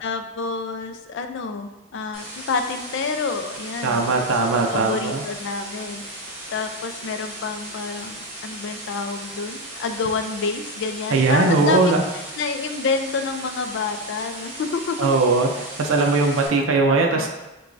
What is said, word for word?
Tapos ano, ah, patintero, 'yan, Tama, tama, tama. paborito namin. Tapos meron pang parang ano ba yung tawag dun, agawan base, ganyan. Parang Ayan, ang oo, daming na naiimbento ng mga bata 'no. Oo, tas alam mo yung bati kayo ngayon tas